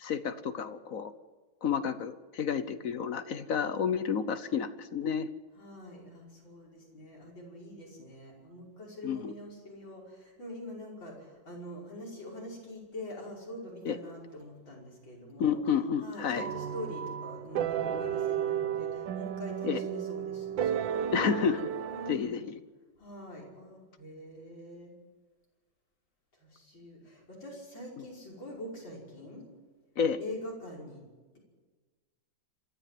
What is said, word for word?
性格とかをこう細かく描いていくような映画を見るのが好きなんですね。はい。あ、そうですね。あ、でもいいですね。あ、もう一回それうん。も見直してみよう。うん、今なんか、あの、話、お話聞いて、あ、そういえば見たえ、なって思ったんですけれども、うんうんうん。はい。ちはい。ゃんとストーリーとか、うん、今思い出せないので、もう一回楽しめえ、そうです。それは。ぜひぜひ。はい。あ、へえ。私、私最近、すごいごく最近、映え、画館に